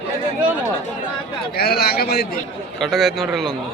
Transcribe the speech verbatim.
ಕರೆಕ್ಟಾಗಿ ಆಯ್ತು ನೋಡ್ರಿ ಅಲ್ಲ ಒಂದು